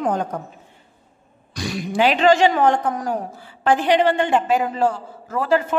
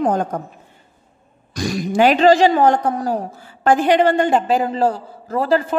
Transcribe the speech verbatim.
మూలకం. నైట్రోజన్ మూలకంను పదిహేడు వందల డెబ్బై రెండులో రూదర్ఫోర్డ్